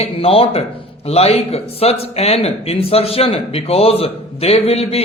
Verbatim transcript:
not like such an insertion because they will be